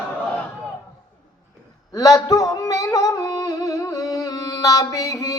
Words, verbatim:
লাতুমিনুন্না বিহি